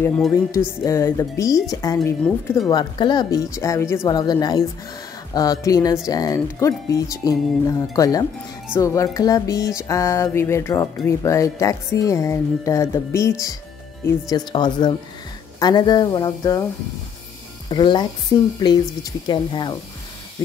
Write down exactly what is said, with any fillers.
We are moving to uh, the beach, and we moved to the Varkala beach, uh, which is one of the nice uh, cleanest and good beach in uh, Kollam. So Varkala beach, uh, we were dropped we by taxi, and uh, the beach is just awesome. Another one of the relaxing place which we can have.